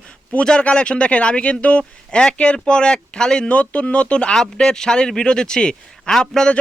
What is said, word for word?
পূজার কালেকশন দেখেন, আমি কিন্তু একের পর এক খালি নতুন নতুন আপডেট শাড়ির ভিডিও দিচ্ছি আপনাদের।